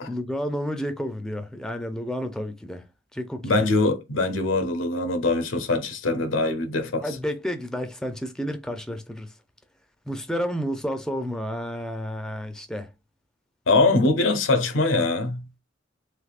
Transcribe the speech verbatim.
Lugano mu Dzeko mu diyor. Yani Lugano tabii ki de. Dzeko kim? Bence o bence bu arada Lugano Davinson Sanchez'ten de daha iyi bir defans. Hadi bekle, belki Sanchez gelir karşılaştırırız. Muslera mı Musa Sow mu? Ha, işte. Ama bu biraz saçma ya.